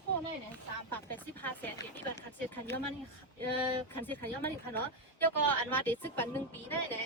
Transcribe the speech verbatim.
后来呢，三百八十八เซนที่บัตรคันเสียขันเยอะมันเอ่อคันเสียขันเยอะมันอีกค่ะเนาะแล้วก็อันว่าเด็กซึกบันหนึ่งปีได้เนี่ย